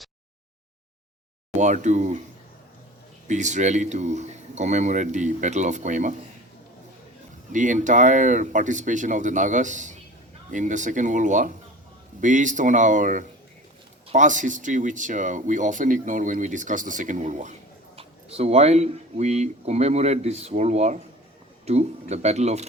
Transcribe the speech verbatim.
War to Peace rally to commemorate the Battle of Kohima. The entire participation of the Nagas in the Second World War, based on our past history, which uh, we often ignore when we discuss the Second World War. So while we commemorate this World War Two, the Battle of